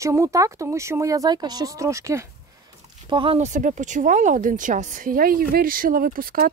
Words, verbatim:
Чому так? Тому що моя зайка щось трошки погано себе почувала один час. І я її вирішила випускати